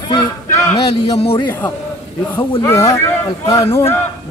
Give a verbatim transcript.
في مالية مريحة يخول لها القانون